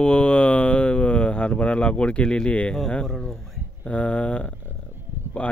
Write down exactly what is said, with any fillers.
हरभरा लागवड केलेली आहे.